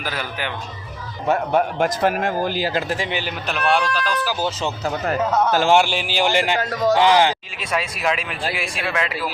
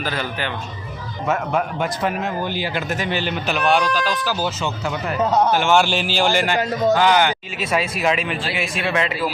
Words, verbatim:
अंदर चलते हैं। बचपन में वो लिया करते थे मेले में, तलवार होता था, उसका बहुत शौक था, पता है, तलवार लेनी है वो लेना है। हाँ, की साइज की गाड़ी मिल चुकी है, इसी पे बैठ के